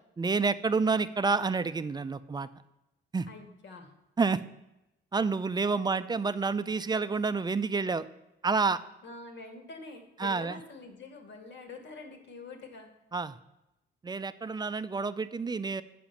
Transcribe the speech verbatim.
"నేనెక్కడున్నానిక్కడ" అని అడిగింది నన్నొక మాట. అయ్యా! ఆ! "నువ్వు లేవమ్మా" అంటే, "మరి నన్ను తీసుకెళ్ళకుండా నువ్వెందుకెళ్ళావు?" అలా ఆ! వెంటనే ఆ! వె పిల్లలసలు నిజంగా భలే అడుగుతారండి క్యూట్‌గా. ఆ! నేనెక్కడున్నానని గొడవ పెట్టింది. నే